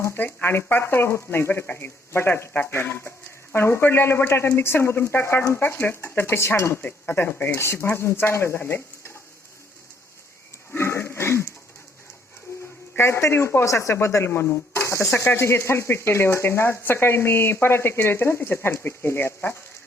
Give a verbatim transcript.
होतंय आणि पातळ होत नाही बरं का हे बटाटे टाकल्यानंतर. आणि उकडलेलं बटाटा मिक्सरमधून टाक काढून टाकलं तर ते छान होते. आता हो काय भाजून चांगलं झालंय. काहीतरी उपवासाचा बदल म्हणून आता सकाळचे हे थालीपीठ केले होते ना, सकाळी मी पराठे केले होते ना त्याचे थालीपीठ केले आता.